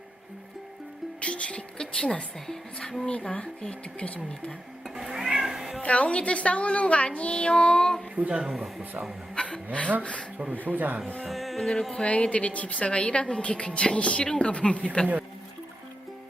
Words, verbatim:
추출이 끝이 났어요. 산미가 느껴집니다. 야옹이들 싸우는 거 아니에요. 효자손 갖고 싸우나. 서로 효자하겠다. 오늘은 고양이들의 집사가 일하는 게 굉장히 싫은가 봅니다.